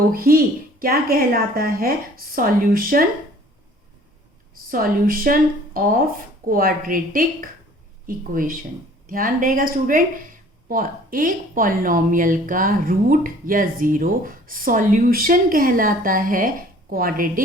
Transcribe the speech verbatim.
ही क्या कहलाता है? Solution solution of quadratic equation. ध्यान रहेगा स्टूडेंट, एक पॉलिनोमियल का रूट या जीरो सॉल्यूशन कहलाता है क्वाड्रेटिक